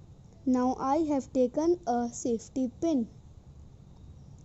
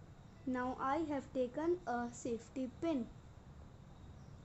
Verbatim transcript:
Now I have taken a safety pin.